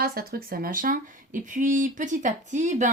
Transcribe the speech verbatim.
ça truc, ça machin. Et puis petit à petit, ben